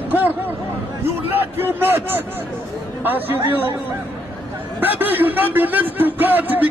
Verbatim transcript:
Kort, you like you not as you will. Maybe you don't believe to God.